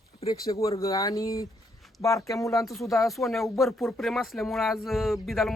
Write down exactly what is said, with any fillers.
प्रेक्षक वर्ग आणि बारक्या मुलांचं सुद्धा सोन्यावर भरपूर प्रेम असल्यामुळे आज बिदाल